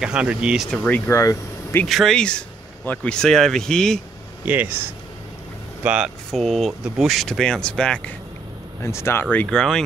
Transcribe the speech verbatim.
A hundred years to regrow big trees like we see over here, yes, but for the bush to bounce back and start regrowing